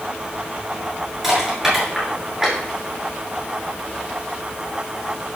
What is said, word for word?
(no speech)